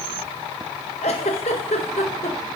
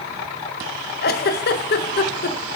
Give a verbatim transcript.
(no speech)